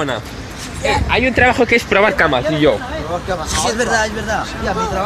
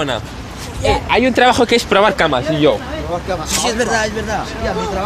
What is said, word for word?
Eh, hay un trabajo que es probar camas y yo. Probar camas. Sí, es verdad, es verdad. Ya, mi trabajo.